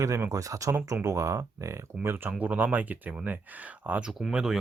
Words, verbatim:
되면 거의 사천억 정도가 네, 공매도 잔고로 남아있기 때문에 아주 공매도